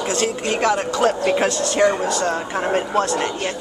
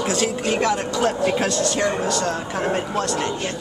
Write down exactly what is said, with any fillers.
Because he, he got a clip because his hair was uh, kind of, it wasn't it yet.